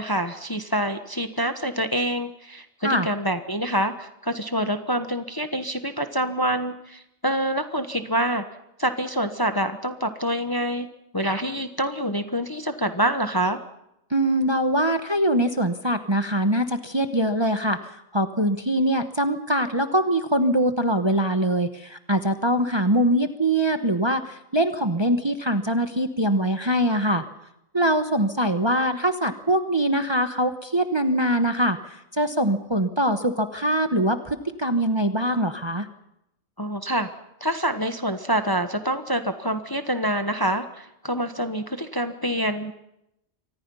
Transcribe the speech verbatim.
ค่ะฉีดใส่ฉีดน้ำใส่ตัวเองพฤติกรรมค่ะแบบนี้นะคะก็จะช่วยลดความตึงเครียดในชีวิตประจำวันเออแล้วคุณคิดว่าสัตว์ในสวนสัตว์อะต้องปรับตัวยังไงเวลาที่ต้องอยู่ในพื้นที่จำกัดบ้างเหรอคะอืมเราว่าถ้าอยู่ในสวนสัตว์นะคะน่าจะเครียดเยอะเลยค่ะเพราะพื้นที่เนี่ยจำกัดแล้วก็มีคนดูตลอดเวลาเลยอาจจะต้องหามุมเงียบๆหรือว่าเล่นของเล่นที่ทางเจ้าหน้าที่เตรียมไว้ให้อะค่ะเราสงสัยว่าถ้าสัตว์พวกนี้นะคะเขาเครียดนานๆนะคะจะส่งผลต่อสุขภาพหรือว่าพฤติกรรมยังไงบ้างเหรอคะอ๋อค่ะถ้าสัตว์ในสวนสัตว์อะจะต้องเจอกับความเครียดนานๆนะคะก็มักจะมีพฤติกรรมเปลี่ยน